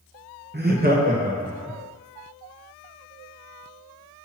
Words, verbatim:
(no speech)